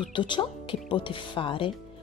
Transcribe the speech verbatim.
Tutto ciò che poté fare